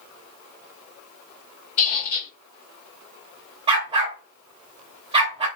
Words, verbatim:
(no speech)